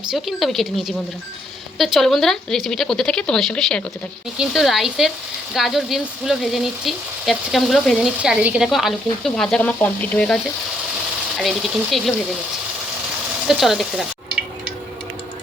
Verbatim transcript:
সবজিও কিন্তু আমি কেটে নিয়েছি বন্ধুরা। তো চলো বন্ধুরা রেসিপিটা করতে থাকি, তোমাদের সঙ্গে শেয়ার করতে থাকি। আমি কিন্তু রাইসের গাজর বিনসগুলো ভেজে নিচ্ছি, ক্যাপসিকামগুলো ভেজে নিচ্ছি। আর এদিকে দেখো আলু কিন্তু ভাজা আমার কমপ্লিট হয়ে গেছে, আর এদিকে কিন্তু এগুলো ভেজে নিচ্ছি। তো চলো দেখতে থাকো।